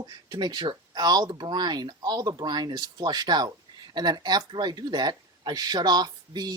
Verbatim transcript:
to make sure all the brine, all the brine is flushed out. And then after I do that, I shut off the